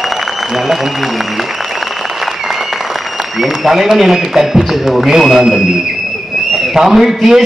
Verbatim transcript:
நல்லா கண்டிப்பாக என் தலைவன் எனக்கு கற்பிச்சது ஒரே உணர்வு தம்பி. தமிழ் தேசிய